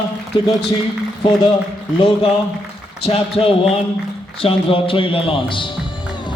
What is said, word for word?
to Kochi for the Loga Chapter one Chandra trailer launch.